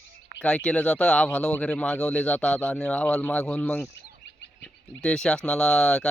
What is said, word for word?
काय केलं जातं, अहवाल वगैरे मागवले जातात आणि अहवाल मागवून मग ते शासनाला